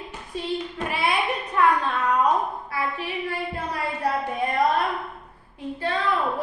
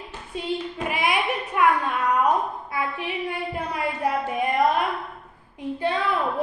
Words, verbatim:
se inscreve no canal, ativa a Isabela. Então,